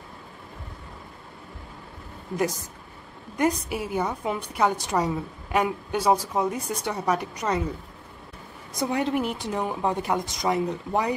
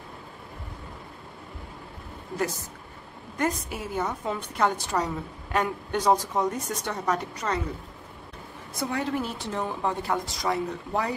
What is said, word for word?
this. This area forms the Calitz triangle and is also called the cystohepatic triangle. So why do we need to know about the Calitz triangle? Why